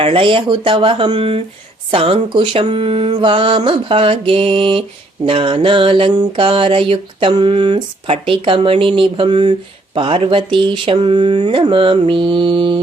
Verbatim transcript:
प्रलयहुतवहं साङ्कुशं वामभागे नानालङ्कारयुक्तं स्फटिकमणिनिभं पार्वतीशं नमामि।